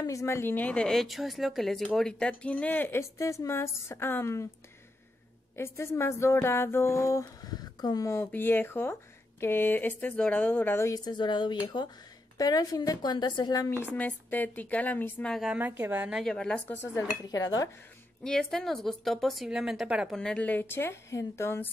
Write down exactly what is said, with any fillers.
misma línea y de hecho es lo que les digo ahorita, tiene, este es más, um, este es más dorado como viejo, que este es dorado dorado y este es dorado viejo, pero al fin de cuentas es la misma estética, la misma gama que van a llevar las cosas del refrigerador. Y este nos gustó posiblemente para poner leche, entonces